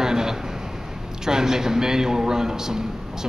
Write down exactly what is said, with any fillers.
Trying to trying to make a manual run of some some